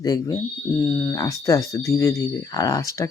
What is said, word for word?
দেখবেন আস্তে আস্তে ধীরে ধীরে, আর আঁচটা